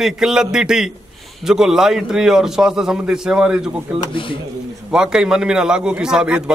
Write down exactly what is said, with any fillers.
किल्लत ॾिठी जो लाइट री और स्वास्थ्य संबंधी सेवा री जो किल्लत ॾिठी वाकई मन में ना लागो कि साहब